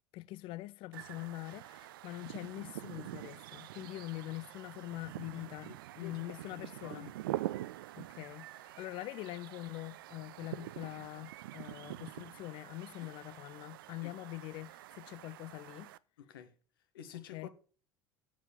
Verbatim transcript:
perché sulla destra possiamo andare, ma non c'è nessuno sulla destra, quindi io non vedo nessuna forma di vita, nessuna persona. Ok, allora la vedi là in fondo, uh, quella piccola uh, costruzione? A me sembra una capanna. Andiamo a vedere se c'è qualcosa lì. Ok, e se c'è Ok. qual-